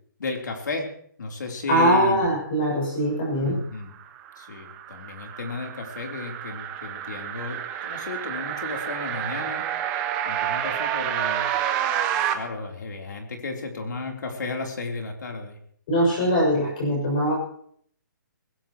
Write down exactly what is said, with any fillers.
Del café, no sé si Ah, claro, sí, también. ujú, sí, también el tema del café que que que entiendo yo no soy de tomar mucho café en la mañana, me tomo un café, pero claro, hay hay gente que se toma café a las seis de la tarde. No, yo era de las que me tomaba